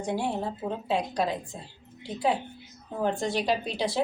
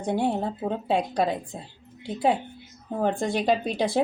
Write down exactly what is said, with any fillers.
याला पुरं पॅक करायचं आहे. ठीक आहे. वरचं जे काय पीठ असेल